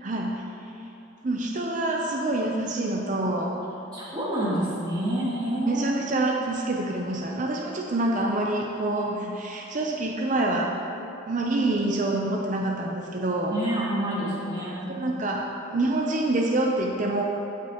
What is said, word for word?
はい。でも人がすごい優しいのとめちゃくちゃ助けてくれました。私もちょっとなんかあんまりこう、正直行く前は、あんまりいい印象を持ってなかったんですけど、なんか日本人ですよって言っても